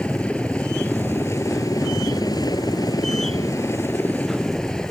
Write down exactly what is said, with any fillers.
(no speech)